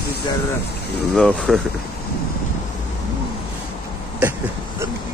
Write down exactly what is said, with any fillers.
No.